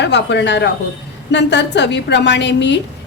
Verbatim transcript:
वापरणार आहोत। नंतर चवीप्रमाणे मीठ,